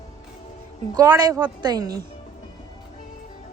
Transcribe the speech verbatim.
গড়ে ভর্তাইনি